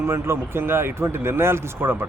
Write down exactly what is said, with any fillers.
గవర్నమెంట్లో ముఖ్యంగా ఇటువంటి నిర్ణయాలు తీసుకోవడం పట్ల